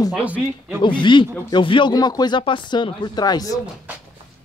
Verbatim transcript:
Eu vi, eu vi, eu vi alguma coisa passando por trás.